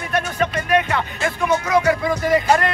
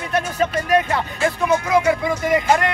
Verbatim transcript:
Esta no sea pendeja, es como Crocker, pero te dejaré.